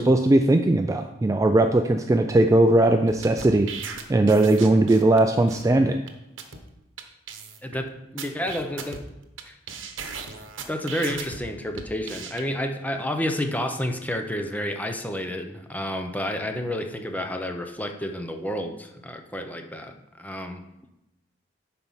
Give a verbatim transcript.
supposed to be thinking about. You know, are replicants going to take over out of necessity, and are they going to be the last one standing? That yeah, that, that, that, that's a very interesting interpretation. I mean, I, I obviously Gosling's character is very isolated, um, but I, I didn't really think about how that reflected in the world uh, quite like that. Um,